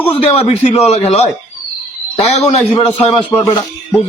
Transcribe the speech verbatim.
যদি আমার বিট ছিল খেলা হয় টাকা কোন আইসি বেটা ছয় মাস পর বেটা